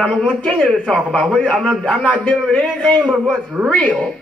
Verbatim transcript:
I'm going to continue to talk about. I'm not, I'm not dealing with anything but what's real.